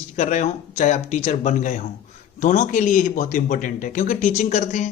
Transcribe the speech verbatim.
कर रहे हों चाहे आप टीचर बन गए हों, दोनों के लिए ही बहुत इंपॉर्टेंट है। क्योंकि टीचिंग करते हैं